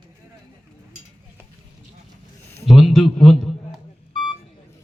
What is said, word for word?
ಒಂದು ಒಂದು